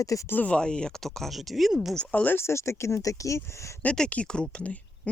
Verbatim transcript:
впливає, як то кажуть. Він був, але все ж таки не такий, не такий крупний.